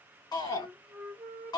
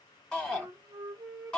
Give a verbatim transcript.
Oh!